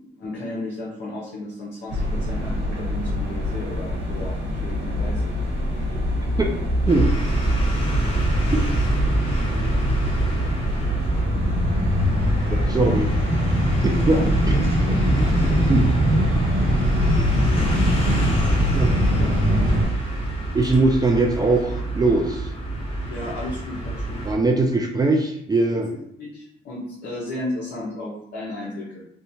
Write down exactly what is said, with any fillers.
Man kann ja nicht davon ausgehen, dass dann zwanzig Prozent einfach Unternehmen zu mobilisieren oder überhaupt nicht für die dreißig. So. Ich muss dann jetzt auch los. Ja, alles gut. Alles gut. War ein nettes Gespräch. Wir und äh, sehr interessant auch deine Eindrücke.